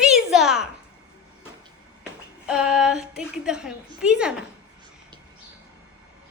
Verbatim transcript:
pizza দেখি দেখাই pizza না